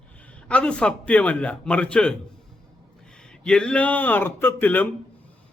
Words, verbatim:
അത് സത്യമല്ല. മറിച്ച് എല്ലാ അർത്ഥത്തിലും